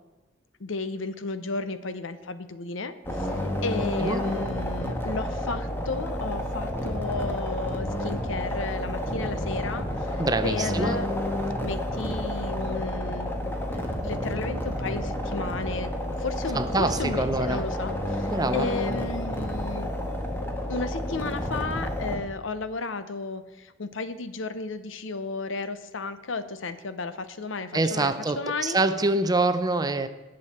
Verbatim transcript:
Dei ventuno giorni e poi diventa abitudine. Mh-mh. Ehm, l'ho fatto, ho fatto skincare la mattina e la sera Bravissima. per metti un letteralmente un paio di settimane, forse un forse un Fantastico mese, non allora. lo so. Brava. Ehm, una settimana fa, ehm, ho lavorato un paio di giorni, dodici ore, ero stanca, ho detto: "Senti vabbè la faccio domani, la faccio domani, la faccio Esatto, t domani". salti un giorno e